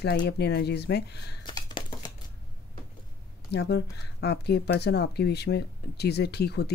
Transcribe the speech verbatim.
लाइए अपनी एनर्जीज़ में। यहाँ पर आपके पर्सन आपके बीच में चीज़ें ठीक होती